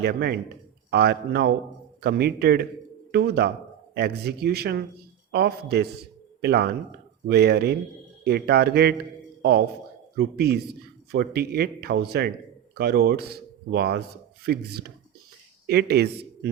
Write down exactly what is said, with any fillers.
Parliament are now committed to the execution of this plan, wherein a target of rupees forty-eight thousand crores was fixed. It is